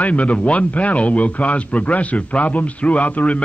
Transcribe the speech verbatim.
Alignment of one panel will cause progressive problems throughout the remainder.